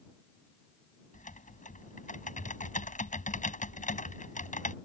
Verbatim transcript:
(no speech)